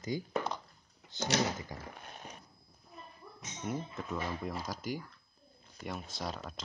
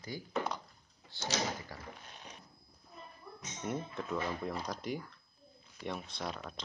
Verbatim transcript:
saya matikan. Ini kedua lampu yang tadi, yang besar ada